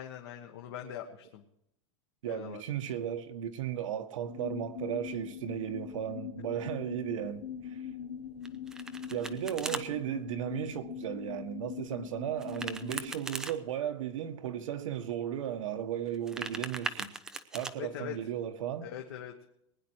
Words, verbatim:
Aynen aynen onu ben de yapmıştım. Yani Aralar. bütün şeyler, bütün de al- tanklar, mantlar her şey üstüne geliyor falan. Bayağı iyiydi yani. Ya bir de o şey de- dinamiği çok güzel yani. Nasıl desem sana hani beş yıldızda bayağı bildiğin polisler seni zorluyor yani. Arabayla yolda gidemiyorsun. Her Evet taraftan evet. geliyorlar falan. Evet evet.